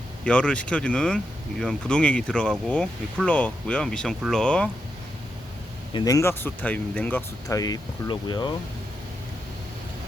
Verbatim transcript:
열을 식혀주는 이런 부동액이 들어가고, 쿨러고요. 미션 쿨러. 냉각수 타입, 냉각수 타입 쿨러고요.